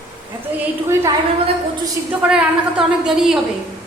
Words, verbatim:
এত এইটুকুনি টাইমের মধ্যে কচু সিদ্ধ করে রান্না করতে অনেক দেরি হবে।